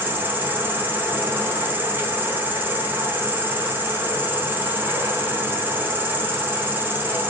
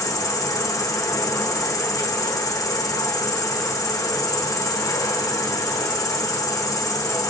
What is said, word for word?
(no speech)